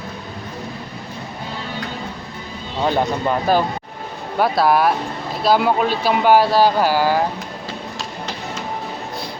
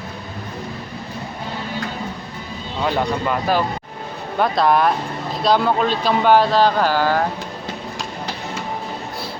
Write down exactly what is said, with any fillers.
Ah, lasang bata oh. Bata, ikaw makulit kang bata ka ha.